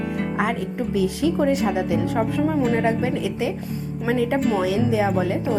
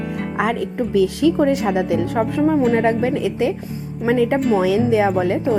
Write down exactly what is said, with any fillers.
আর একটু বেশি করে সাদা তেল, সবসময় মনে রাখবেন এতে মানে এটা ময়েন দেয়া বলে, তো